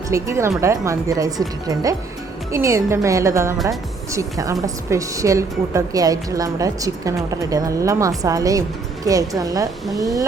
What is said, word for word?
ഇതിലേക്ക് നമ്മുടെ മന്തി റൈസ് ഇട്ടിട്ടുണ്ട്. ഇനി ഇതിൻ്റെ മേലെതാ നമ്മുടെ ചിക്കൻ, നമ്മുടെ സ്പെഷ്യൽ കൂട്ടൊക്കെ ആയിട്ടുള്ള നമ്മുടെ ചിക്കൻ അവിടെ റെഡിയാണ്. നല്ല മസാലയും ഒക്കെ ആയിട്ട് നല്ല നല്ല